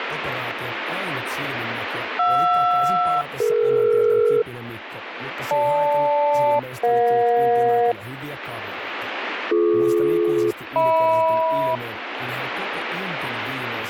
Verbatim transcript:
Operaation ainut silminnäkijä oli takaisin palatessa oman tieltään kipinen Mikko, mutta se ei haitanut, sillä meistä oli tullut yntien aikana hyviä kavereita. Muistan ikuisesti ylikärsityn ilmeen, kun hän koko yntin viimeisen